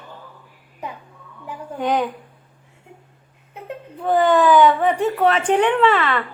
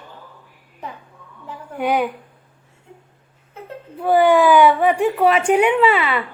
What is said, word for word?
হ্যাঁ বাবা, তুই ক ছেলের মা?